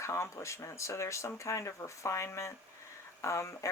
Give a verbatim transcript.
accomplishment. So there's some kind of refinement. Um,